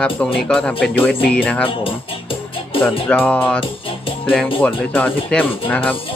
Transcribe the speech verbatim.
ครับตรงนี้ก็ทำเป็น ยู เอส บี นะครับผมส่วนจอแสดงผลหรือจอทิปเทมนะครับ